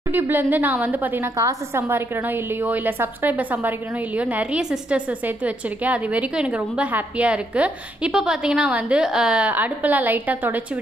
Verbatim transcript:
யூடியூப்லேருந்து நான் வந்து பார்த்தீங்கன்னா காசு சம்பாதிக்கிறனோ இல்லையோ இல்லை சப்ஸ்கிரைபர் சம்பாதிக்கிறனோ இல்லையோ நிறைய சிஸ்டர்ஸை சேர்த்து வச்சுருக்கேன். அது வரைக்கும் எனக்கு ரொம்ப ஹாப்பியாக இருக்குது. இப்போ பார்த்தீங்கன்னா வந்து அடுப்பெல்லாம் லைட்டாக தொடச்சி